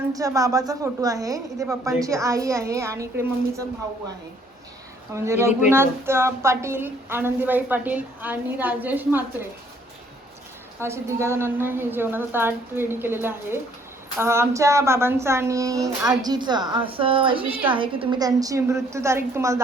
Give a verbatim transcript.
आमच्या बाबाचा फोटो आहे, इथे पप्पांची आई आहे आणि इकडे मम्मीचा भाऊ आहे, म्हणजे रघुनाथ पाटील, आनंदीबाई पाटील आणि राजेश म्हात्रे असे तिघा जणांना हे जेवणाचं ताट रेडी केलेलं आहे. आमच्या बाबांचं आणि आजीचं असं वैशिष्ट्य आहे की तुम्ही त्यांची मृत्यू तारीख तुम्हाला